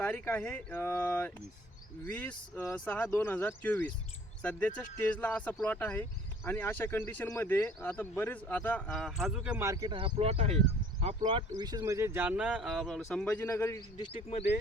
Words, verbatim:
तारीख आहे वीस सहा दोन हजार चोवीस. सध्याच्या स्टेजला असा प्लॉट आहे आणि अशा कंडिशनमध्ये आता बरेच आता हा जो काही मार्केट हा प्लॉट आहे हा प्लॉट विशेष म्हणजे ज्यांना संभाजीनगर डिस्ट्रिक्टमध्ये